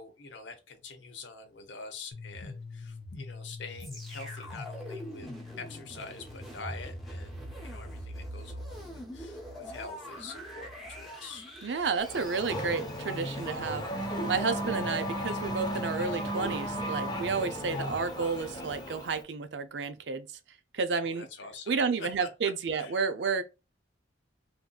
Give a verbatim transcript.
You know, that continues on with us and, you know, staying healthy not only with exercise, but diet and, you know, everything that goes along with health is important to us. Yeah, that's a really great tradition to have. My husband and I, because we're both in our early twenties, like we always say that our goal is to like go hiking with our grandkids. Because I mean, That's we awesome. don't even have kids yet. We're we're